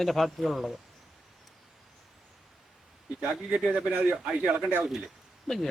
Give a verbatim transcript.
അതിൻ്റെ ഫാക്ടറികളുള്ളത്. ഈ ചാക്കിൽ കെട്ടി പിന്നെ അത് അഴിച്ച് ഇളക്കേണ്ട ആവശ്യമില്ലേ?